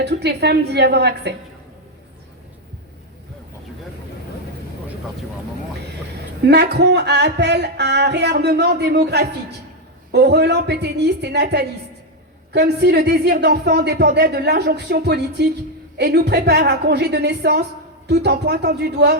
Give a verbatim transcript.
à toutes les femmes d'y avoir accès. Macron a appel à un réarmement démographique, au relent pétainiste et nataliste, comme si le désir d'enfant dépendait de l'injonction politique et nous prépare un congé de naissance tout en pointant du doigt